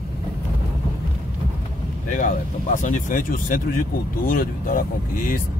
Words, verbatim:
Aí galera, estão passando de frente o Centro de Cultura de Vitória da Conquista.